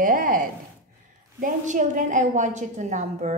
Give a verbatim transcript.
Good. Then children, I want you to number